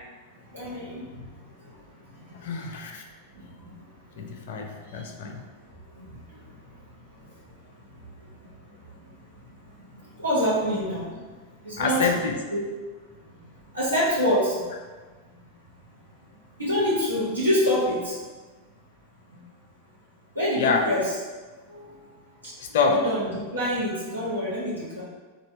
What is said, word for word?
twenty-five, that's fine. What's happening now? It's not- Accept it. Accept what? You don't need to. Did you stop it? Where did you Yeah, press? Hold stop. on, decline it. Don't worry, let me decline.